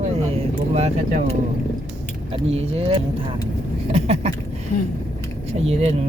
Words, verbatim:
ผมว่าเขาเจ้าอันนี้เชื่อทางใช่ยืดได้หนู